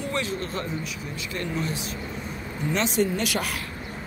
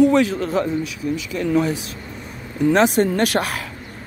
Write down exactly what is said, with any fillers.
هو المشكلة المشكلة إنه الناس النشح